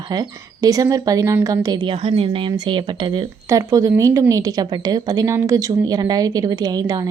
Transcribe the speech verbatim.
December பதினான்காம் தேதியாக நிர்ணயம் செய்யப்பட்டது. தற்போது மீண்டும் நீட்டிக்கப்பட்டு பதினான்கு ஜூன் இரண்டாயிரத்தி இருபத்தி ஐந்து ஆன